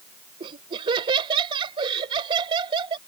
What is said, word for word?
(no speech)